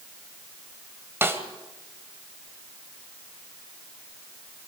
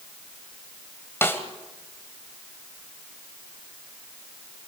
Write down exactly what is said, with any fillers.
(no speech)